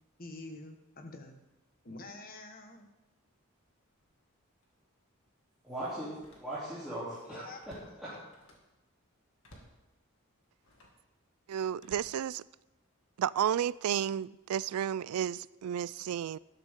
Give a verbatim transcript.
You, I'm done. Wow. Watch it. Watch yourself. This is the only thing this room is missing.